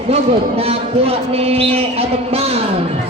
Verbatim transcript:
Nugod na kuha ni Atong Bang.